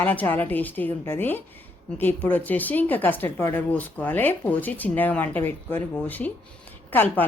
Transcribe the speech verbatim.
చాలా చాలా టేస్టీగా ఉంటుంది. ఇంకా ఇప్పుడు వచ్చేసి ఇంకా కస్టర్డ్ పౌడర్ పోసుకోవాలి. పోసి చిన్నగా మంట పెట్టుకొని పోసి కలపాలి.